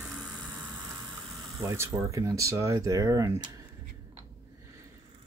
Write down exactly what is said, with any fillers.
Lights working inside there, and